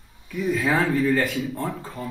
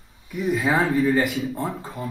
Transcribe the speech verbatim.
Gid Herren ville lade sin ånd komme